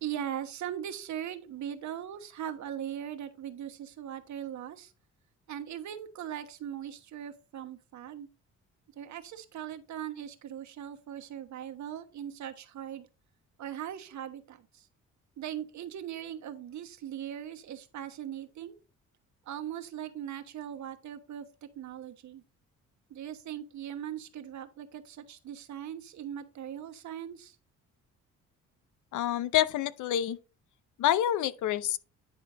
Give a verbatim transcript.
Yeah, some desert beetles have a layer that reduces water loss and even collects moisture from fog. Their exoskeleton is crucial for survival in such hard or harsh habitats. The engineering of these layers is fascinating, almost like natural waterproof technology. Do you think humans could replicate such designs in material science? Um, definitely. Biomimicry